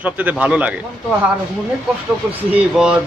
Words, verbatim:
সবচেয়ে ভালো লাগে? তো আর মনে কষ্ট করছি